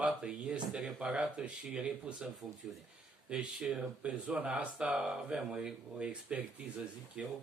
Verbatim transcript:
este reparată și repusă în funcțiune. Deci, pe zona asta avem o, o expertiză, zic eu,